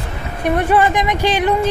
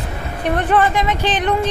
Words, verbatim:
मुझे छोड़ दे, मैं खेलूंगी।